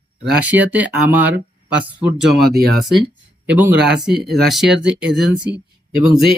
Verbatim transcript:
রাশিয়াতে আমার পাসপোর্ট জমা দেওয়া আছে এবং রাশিয়ার যে এজেন্সি এবং যে